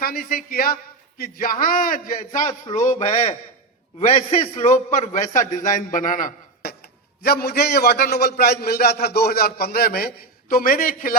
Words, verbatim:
आसानी से किया कि जहां जैसा स्लोप है वैसे स्लोप पर वैसा डिजाइन बनाना। जब मुझे ये वाटर नोबेल प्राइज मिल रहा था दो हज़ार पंद्रह में, तो मेरे खिलाफ